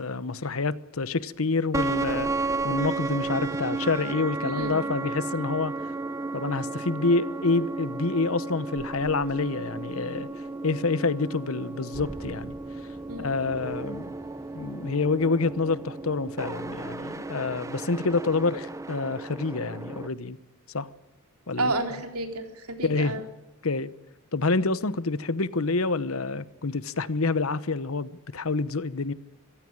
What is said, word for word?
مسرحيات شكسبير والنقد مش عارف بتاع الشعر ايه والكلام ده، فبيحس ان هو طب انا هستفيد بيه ايه بيه ايه اصلا في الحياه العمليه، يعني ايه ايه فايدته بالظبط يعني. آه هي وجه وجهه نظر تحترم فعلا يعني. آه بس انت كده تعتبر آه خريجه يعني اوريدي صح ولا؟ اه انا خريجه خريجه اوكي. طب هل انت اصلا كنت بتحبي الكليه ولا كنت بتستحمليها بالعافيه اللي هو بتحاولي تزقي الدنيا؟